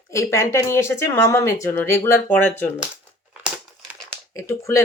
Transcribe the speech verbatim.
এই প্যান্টটা নিয়ে এসেছে মামামের জন্য, রেগুলার পরার জন্য। একটু খুলে